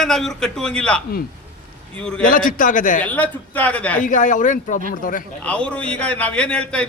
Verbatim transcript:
ನಾವ್ ಇವ್ರು ಕಟ್ಟುವಂಗಿಲ್ಲ, ಇವ್ರಿಗೆ ಎಲ್ಲ ಚುಕ್ತಾಗದೆ ಎಲ್ಲ ಚುಕ್ತಾಗದೆ ಈಗ ಅವ್ರೇನ್ ಪ್ರಾಬ್ಲಮ್ ಮಾಡ್ತಾವ್ರೆ ಅವರು. ಈಗ ನಾವೇನ್ ಹೇಳ್ತಾ